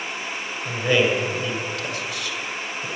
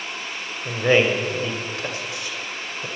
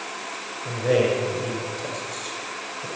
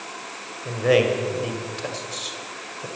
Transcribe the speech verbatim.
And then he touches